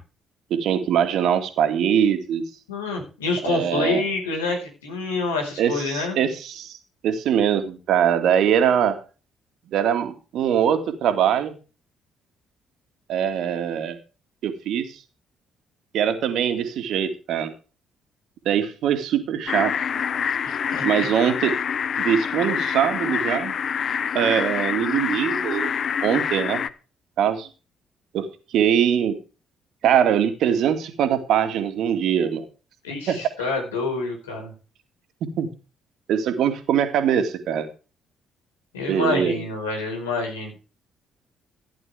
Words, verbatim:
Eu tinha que imaginar uns países. Hum, e os conflitos, é, né, que tinham, essas esse, coisas, né? Esse, esse mesmo, cara. Daí era, era um outro trabalho é, que eu fiz, que era também desse jeito, cara. Daí foi super chato. Mas ontem, desse foi no sábado já, é, no domingo, ontem, né, no caso, eu fiquei... Cara, eu li trezentas e cinquenta páginas num dia, mano. Ixi, tá doido, cara. Isso é como ficou minha cabeça, cara. Eu imagino, velho, eu imagino.